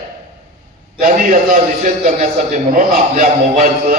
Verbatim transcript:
त्यांनी याचा निषेध करण्यासाठी म्हणून आपल्या मोबाईलचं